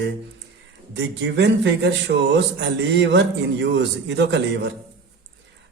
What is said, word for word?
The given figure shows a Lever in use. ఇదొక లీవర్.